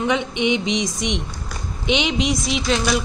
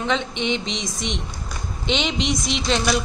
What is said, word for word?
triangle A B C. A B C triangle